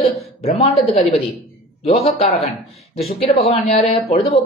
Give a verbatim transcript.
பிரம்மாண்டத்துக்கு அதிபதி, யோகக்காரகன். இந்த சுக்கிர பகவான் யாரு? பொழுதுபோக்கு